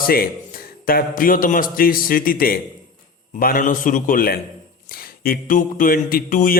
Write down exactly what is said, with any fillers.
সে তার প্রিয়তমা স্ত্রীর স্মৃতিতে বানানো শুরু করলেন। It took twenty-two